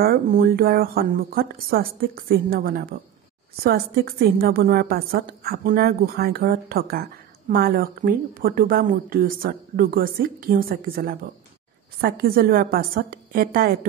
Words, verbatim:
মূল দুৱাৰৰ সন্মুখত স্বাস্তিক চিহ্ন বনাব। স্বাস্তিক চিহ্ন বনোৱাৰ পাছত আপোনাৰ গোসাঁই ঘৰত থকা মা লক্ষ্মীৰ ফটো বা মূৰ্তিৰ ওচৰত দুগছি ঘিউ চাকি জ্বলাব। চাকি জ্বলোৱাৰ পাছত এটা